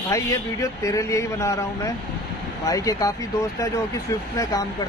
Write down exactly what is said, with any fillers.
भाई ये वीडियो तेरे लिए ही बना रहा हूँ मैं। भाई के काफ़ी दोस्त है जो कि स्विफ्ट में काम करते